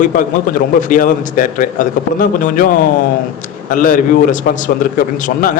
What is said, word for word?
போய் பார்க்கும்போது கொஞ்சம் ரொம்ப ஃப்ரீயாக தான் இருந்துச்சு தேட்டரு. அதுக்கப்புறம் தான் கொஞ்சம் கொஞ்சம் நல்ல ரிவ்யூ ரெஸ்பான்ஸ் வந்திருக்கு அப்படின்னு சொன்னாங்க.